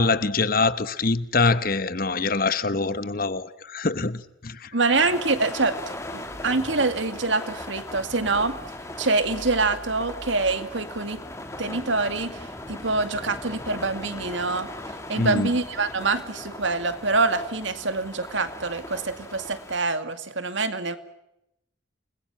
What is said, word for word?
di gelato fritta che no, gliela lascio a loro, non la voglio. Ma neanche, cioè, anche la- il gelato fritto, se no c'è il gelato che è in quei contenitori tipo giocattoli per bambini, no? E i Mm. bambini ne vanno matti su quello, però alla fine è solo un giocattolo e costa tipo sette euro, secondo me non è